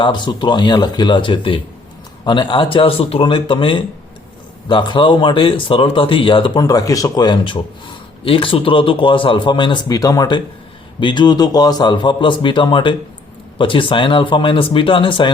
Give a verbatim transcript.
ચાર સૂત્રો અહીંયા લખેલા છે તે, અને આ ચાર સૂત્રોને તમે દાખલાઓ માટે સરળતાથી યાદ પણ રાખી શકો એમ છો. એક સૂત્ર હતું કોસ આલ્ફા માઇનસ બીટા માટે, બીજું હતું કોસ આલ્ફા પ્લસ બીટા માટે, પછી સાઇન આલ્ફા માઇનસ બીટા અને સાઇન